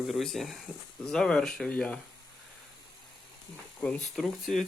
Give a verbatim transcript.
Друзі, завершив я конструкцію